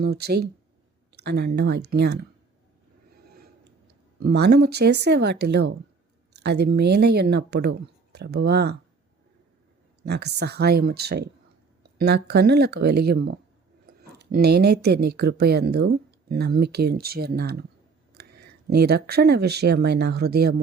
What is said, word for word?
నువ్వు చెయ్యి అని అనడం అజ్ఞానం. మనము చేసే వాటిలో అది మేలై ఉన్నప్పుడు ప్రభువా నాకు సహాయము చేయి, నా కన్నులకు వెలిగిమ్ము, నేనైతే నీ కృపయందు నమ్మిక ఉంచి ఉన్నాను. నీ రక్షణ విషయమై నా హృదయము